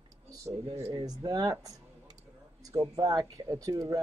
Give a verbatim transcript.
So there is that. Let's go back to